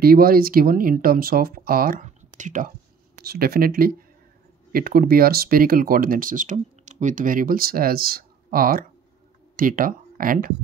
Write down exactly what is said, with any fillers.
d bar is given in terms of r theta. So definitely it could be our spherical coordinate system with variables as r, theta and